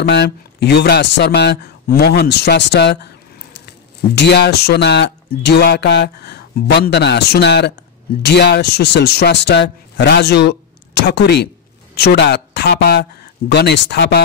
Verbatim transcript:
शर्मा, युवराज शर्मा, मोहन श्रेष्ठ, डिआर सोना दिवाका, वन्दना सुनार, डिआर सुशील श्रेष्ठ, राजु ठकुरी, चोडा थापा, गणेश थापा,